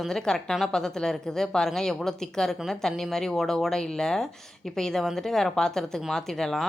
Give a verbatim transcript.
வந்துட்டு கரெக்டான பதத்தில் இருக்குது. பாருங்கள் எவ்வளோ திக்காக இருக்குன்னு, தண்ணி மாதிரி ஓட ஓட இல்லை. இப்போ இதை வந்துட்டு வேறு பாத்திரத்துக்கு மாற்றிடலாம்.